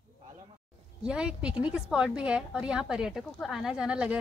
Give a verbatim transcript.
यह एक picnic spot भी है और यहाँ पर्यटकों को आना जाना लगा